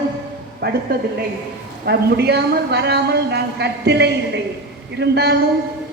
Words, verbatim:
படுத்ததில்லை, முடியாமல் வராமல் நான் கற்றலே இல்லை. இருந்தாலும்